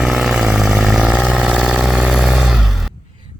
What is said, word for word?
(no speech)